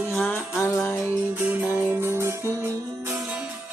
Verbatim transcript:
หาอะไรดูในมือถือ